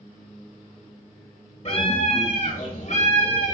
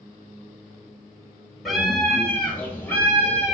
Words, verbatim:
(no speech)